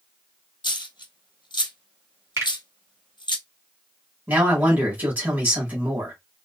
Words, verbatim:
Now I wonder if you'll tell me something more.